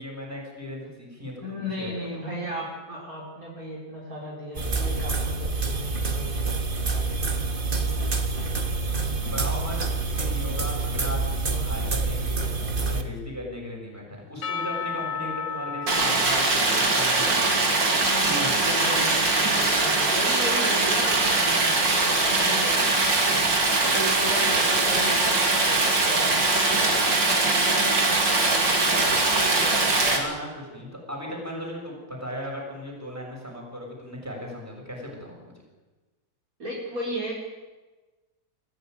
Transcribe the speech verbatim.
ये मैंने एक्सपीरियंस से सीखी है तो तुमसे नहीं, शेयर नहीं करूँगा। भाई आप आपने भाई इतना सारा दिया है भाई काफ़ी कुछ सीखने को मिला भाई। बनाओ मन किसी होगा अगर आप किसी को हायर करेंगे तो तुम्हारी बेइज्जती करने के लिए नहीं बैठा है। उसको बोले अपनी कंपनी के अंदर तुम्हारे जैसे बंदा हायर कर ले, कि उसको बोले अपनी कंपनी के अंदर कि भाई मेरी मेरा काम है कि भाई कि उसको बोले कि भाई मेरा काम है कि भाई अ, कि ना ना कुछ नहीं। तो अभी तक मैंने तुझे तो बताया, अगर तुम मुझे दो लाइन में सम अप करो कि तुमने क्या-क्या समझा तो कैसे बताओगे मुझे? लाइक वही है